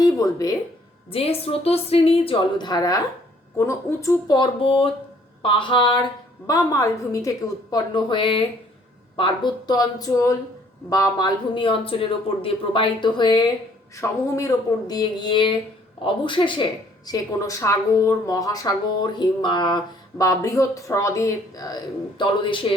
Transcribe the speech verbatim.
কি বলবে যে স্রোতস্বিনী জলধারা কোনো উঁচু পর্বত, পাহাড় বা মালভূমি থেকে উৎপন্ন হয়ে পার্বত্য অঞ্চল বা মালভূমি অঞ্চলের ওপর দিয়ে প্রবাহিত হয়ে সমভূমির ওপর দিয়ে গিয়ে অবশেষে সে কোনো সাগর, মহাসাগর, হিম বা বৃহৎ হ্রদের তলদেশে